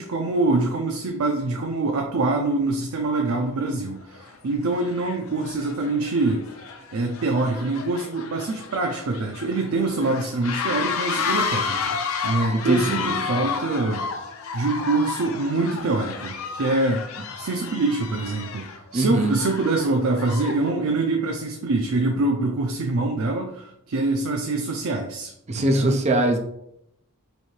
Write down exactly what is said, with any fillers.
de como, de como, se, de como atuar no, no sistema legal do Brasil. Então ele não é um curso exatamente é, teórico, é um curso bastante prático até. Ele tem o seu lado extremamente teórico, mas ele é técnico. É, então eu sinto falta de um curso muito teórico, que é ciência política, por exemplo. Se, uhum. eu, se eu pudesse voltar a fazer, eu não, eu não iria para ciência política, eu iria para o curso irmão dela, que são as ciências sociais. Ciências sociais.